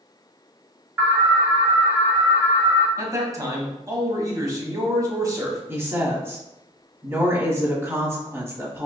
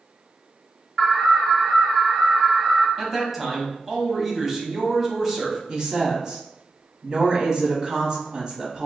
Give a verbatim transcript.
At that time, all were either seigneurs or serfs. He says, nor is it of consequence that Paul